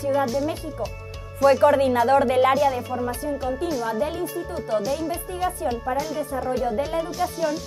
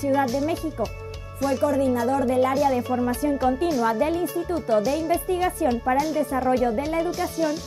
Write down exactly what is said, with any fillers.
Ciudad de México. Fue coordinador del área de formación continua del Instituto de Investigación para el Desarrollo de la Educación